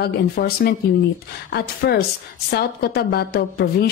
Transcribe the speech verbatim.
Enforcement Unit at First South Cotabato Provincial